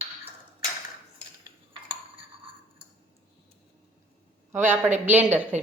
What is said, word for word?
હવે આપણે બ્લેન્ડર ફેરવી